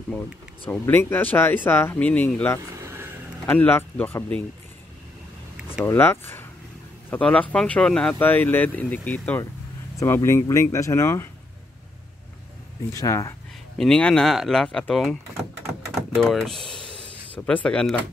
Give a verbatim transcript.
mode. So blink na siya isa, meaning lock. Unlock, do ka blink. So lock. Sa to lock function na atay L E D indicator. So mag blink blink na siya, no? Blink siya. Meaning ana lock atong doors. So press tag unlock.